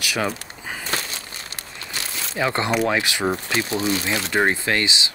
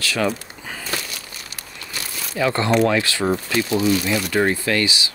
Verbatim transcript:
Shop alcohol wipes for people who have a dirty face.